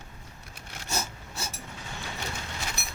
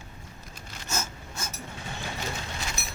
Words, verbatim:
(no speech)